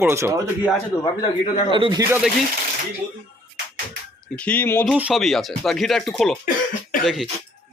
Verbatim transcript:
করেছো? ঘি আছে তো, ভাবি দাও ঘিটা দেখো। একটু ঘিটা দেখি। ঘি মধু সবই আছে, তা ঘিটা একটু খোলো দেখি।